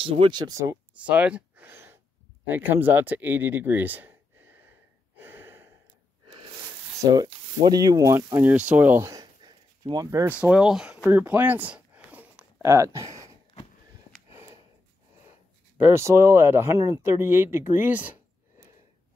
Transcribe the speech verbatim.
the wood chips aside, and it comes out to eighty degrees. So what do you want on your soil? Do you want bare soil for your plants? At bare soil at one hundred thirty-eight degrees,